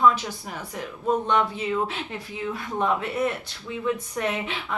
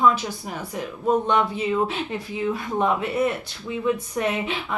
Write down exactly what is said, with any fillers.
consciousness. It will love you if you love it. We would say